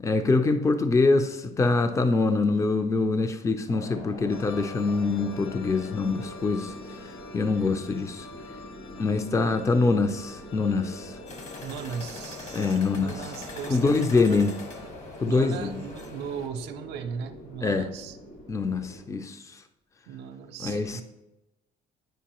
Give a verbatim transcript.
É, creio que em português tá, tá nona no meu, meu Netflix. Não sei porque ele tá deixando em português o nome das coisas. E eu não gosto disso. Mas tá, tá nonas. Nonas. Nonas. É, nonas. Com dois N. Com dois N. No segundo N, né? Nonas. É, nonas, isso. Nonas. Mas